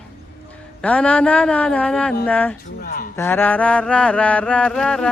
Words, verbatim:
Na na na na na na na. Da ra ra ra ra ra ra.